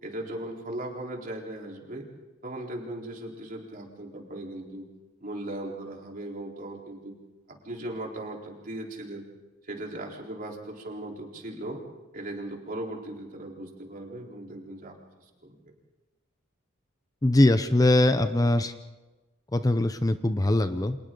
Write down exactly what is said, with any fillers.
এটা যখন ফলাফলের জায়গায় আসবে, তখন দেখবেন যে সত্যি, সত্যি আপনার ব্যাপারে কিন্তু মূল্যায়ন করা হবে এবং তখন কিন্তু আপনি যে মতামতটা দিয়েছিলেন, সেটা যে আসলে বাস্তবসম্মত ছিল, এটা কিন্তু পরবর্তীতে তারা বুঝতে পারবে এবং দেখবেন যে আফসোস করবে। জি, আসলে আপনার কথাগুলো শুনে খুব ভাল লাগলো।